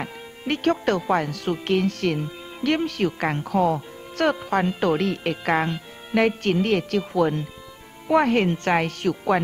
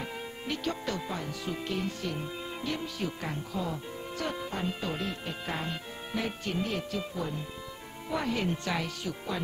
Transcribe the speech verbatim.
你却得凡事谨慎，忍受艰苦，做传道理的工，来尽力这份。我现在受管